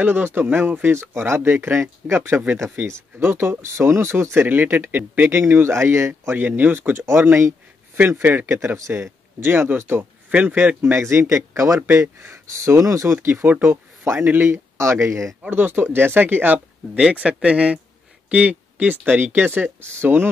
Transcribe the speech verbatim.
Hello दोस्तों, मैं हूं हफीज और आप देख रहे हैं गपशप विद हफीज। दोस्तों, सोनू सूद से रिलेटेड एक ब्रेकिंग न्यूज आई है और ये न्यूज कुछ और नहीं, फिल्म फेयर की तरफ से है। जी हां दोस्तों, फिल्म फेयर मैगजीन के कवर पे सोनू सूद की फोटो फाइनली आ गई है। और दोस्तों, जैसा कि आप देख सकते हैं कि किस तरीके से सोनू